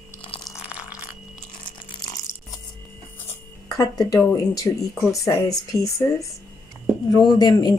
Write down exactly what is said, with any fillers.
Cut the dough into equal size pieces. Roll them into